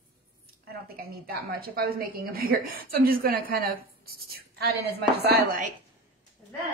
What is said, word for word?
I don't think I need that much if I was making a bigger, so I'm just going to kind of add in as much as I like.